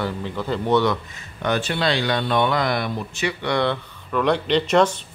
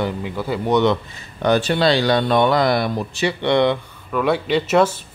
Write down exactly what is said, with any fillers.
mình có thể mua rồi. À, chiếc này là nó là một chiếc uh, Rolex Datejust